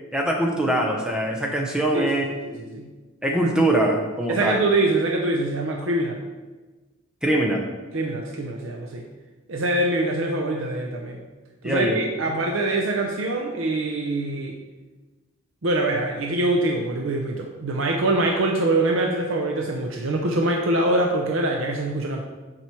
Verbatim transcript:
es hasta cultural, o sea, esa canción sí, es, sí, sí, sí. es cultura. Como esa tal. que tú dices, esa que tú dices, se llama Criminal. Criminal. Criminal, Criminal se llama así. Esa es de mis canciones favoritas de él también. Entonces, yeah, yeah. aparte de esa canción, y... Bueno, a ver, y que yo digo, de Michael, Michael sobre una de mis artistas favoritas hace mucho. Yo no escucho Michael ahora porque, ¿verdad? Ya que se me escucha una